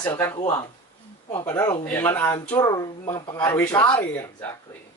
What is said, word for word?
menghasilkan uang. Wah, padahal hubungan ya, hancur mempengaruhi hancur. Karir. Exactly.